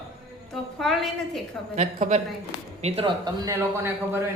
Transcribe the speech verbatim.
તો ફળ ની નથી ખબર. નથી ખબર મિત્રો, તમને લોકોને ખબર હોય